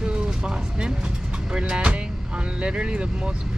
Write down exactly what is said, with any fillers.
To Boston. We're landing on literally the most